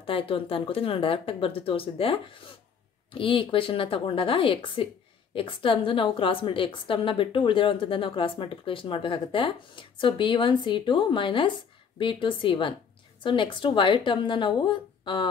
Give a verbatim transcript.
ಅರ್ಥ ಆಯಿತು ಅಂತ ಅನ್ಕೋತೀನಿ. ನಾನು ಡೈರೆಕ್ಟಾಗಿ ಬರೆದು ತೋರಿಸಿದ್ದೆ. ಈ ಈಕ್ವೇಷನ್ನ ತಗೊಂಡಾಗ ಎಕ್ಸ್ ಎಕ್ಸ್ ಟರ್ಮ್ದು ನಾವು ಕ್ರಾಸ್ ಮಲ್ಟಿ ಎಕ್ಸ್ ಟರ್ಮ್ನ ಬಿಟ್ಟು ಉಳಿದಿರೋವಂಥದ್ದನ್ನು ನಾವು ಕ್ರಾಸ್ ಮಲ್ಟಿಪ್ಲಿಕೇಶನ್ ಮಾಡಬೇಕಾಗುತ್ತೆ. So B one C to minus B to C one. So next Y ಟರ್ಮ್ನ ನಾವು